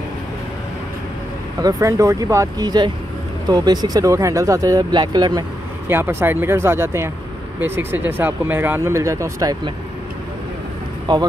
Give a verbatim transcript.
अगर front door की बात की जाए तो बेसिक से डोर हैंडल्स आते हैं ब्लैक कलर में, यहाँ पर साइड मिरर्स आ जाते हैं बेसिक से, जैसे आपको मेहरान में मिल जाते हैं उस टाइप में। और